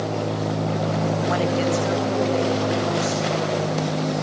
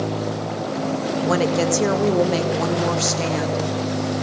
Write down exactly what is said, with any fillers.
When it gets here, we will make one more stand.